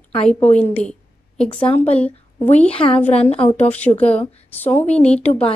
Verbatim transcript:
అయిపోయింది. Example, we have run out of sugar, so we need to buy